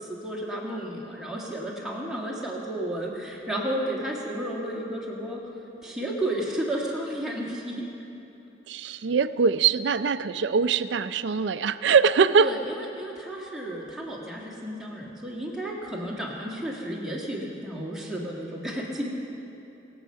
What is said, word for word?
词作是他梦里嘛，然后写了长长的小作文，然后给他形容了一个什么铁轨似的双眼皮。铁轨是那那可是欧式大双了呀。对，因为因为他是他老家是新疆人，所以应该可能长相确实也许是偏欧式的那种感觉。